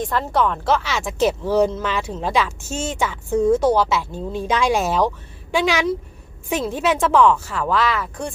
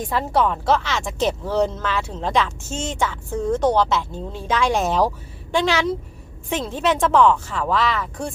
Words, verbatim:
ซีซั่นก่อนก็อาจจะเก็บเงินมาถึงระดับที่จะซื้อตัวแปดนิ้วนี้ได้แล้วดังนั้นสิ่งที่เบนจะบอกค่ะว่าคือ